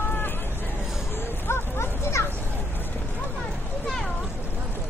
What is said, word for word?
멋지다. 멋지다요.